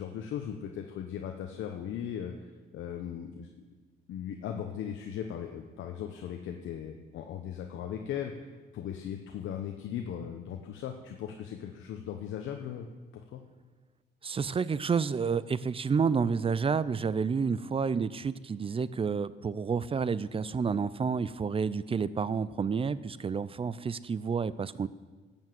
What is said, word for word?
Ce genre de choses, ou peut-être dire à ta sœur, oui, euh, euh, lui aborder les sujets, par, par exemple, sur lesquels tu es en, en désaccord avec elle, pour essayer de trouver un équilibre dans tout ça. Tu penses que c'est quelque chose d'envisageable pour toi? Ce serait quelque chose euh, effectivement d'envisageable. J'avais lu une fois une étude qui disait que pour refaire l'éducation d'un enfant, il faut rééduquer les parents en premier, puisque l'enfant fait ce qu'il voit et pas ce qu'on